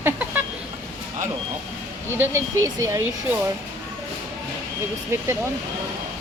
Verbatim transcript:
I don't know. You don't need P C, are you sure? Because later on.